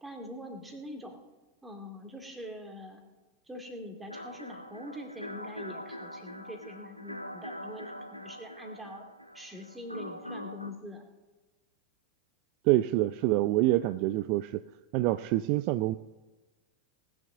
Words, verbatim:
但如果你是那种，嗯，就是就是你在超市打工这些，应该也考勤这些蛮难的，因为它可能是按照时薪给你算工资。对，是的，是的，我也感觉就说是按照时薪算工。